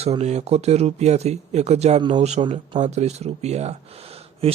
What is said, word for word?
એકસો ને એકોતેર રૂપિયાથી એક હજાર નવસો ને પાંત્રીસ રૂપિયા।